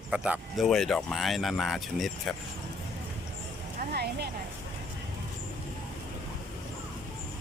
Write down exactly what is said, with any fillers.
ประดับด้วยดอกไม้นานาชนิดครับถ่ายให้แม่หน่อย